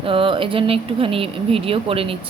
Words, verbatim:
তো এই জন্য একটুখানি ভিডিও করে নিচ্ছি।